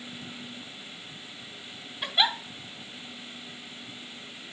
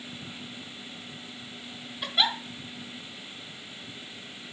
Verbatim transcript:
(no speech)